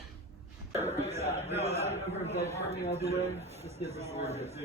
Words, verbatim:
All the way. This gives us a little bit.